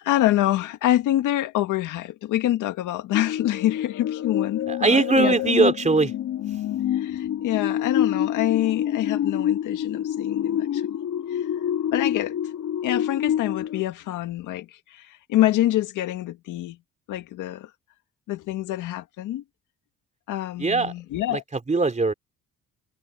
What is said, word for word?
I don't know. I think they're overhyped. We can talk about that later if you want. I But agree yeah, with you actually. yeah. I don't know. I I have no intention of seeing them actually, but I get it. Yeah, Frankenstein would be a fun like. Imagine just getting the tea, like the the things that happen. Yeah, Um, Yeah. like a villager.